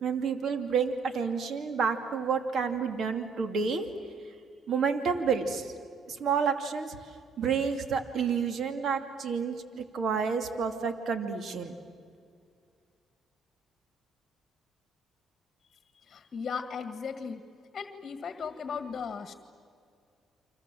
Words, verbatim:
When people bring attention back to what can be done today, momentum builds. Small actions breaks the illusion that change requires perfect condition. Yeah, exactly. And if I talk about the